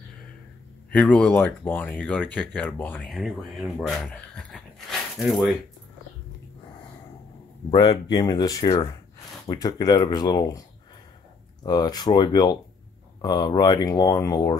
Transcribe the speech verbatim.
He really liked Bonnie. He got a kick out of Bonnie. Anyway, and Brad. Anyway, Brad gave me this here. We took it out of his little uh, Troy-built uh, riding lawnmower